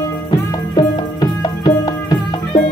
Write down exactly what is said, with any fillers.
(no speech)